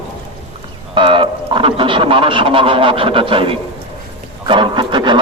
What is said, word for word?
খুব বেশি মানুষ সমাগম হোক সেটা চাইনি, কারণ প্রত্যেক